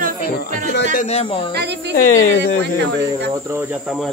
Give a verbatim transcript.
Aquí lo tenemos. Está difícil. Sí, sí, sí. Nosotros ya estamos